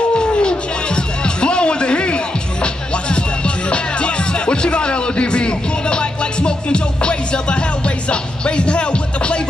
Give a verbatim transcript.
Flow with the heat. What you got, L O D B? Like smoking Joe Frazier, the Hellraiser, raising hell with the flavor.